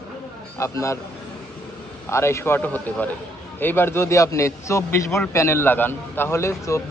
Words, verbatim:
আপনার আড়াইশো ওয়াটও হতে পারে। এইবার যদি আপনি চব্বিশ ভোল্ট প্যানেল লাগান তাহলে